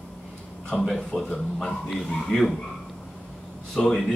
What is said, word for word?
come back for the monthly review. So in this